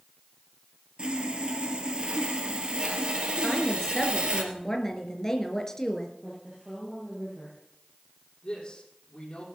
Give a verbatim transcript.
I know several who have more money than they know what to do with. Like the foam on the river. This we know